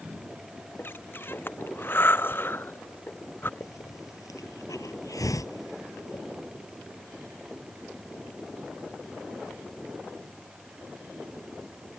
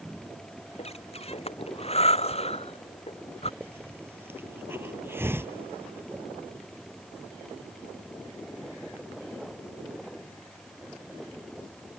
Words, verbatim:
(no speech)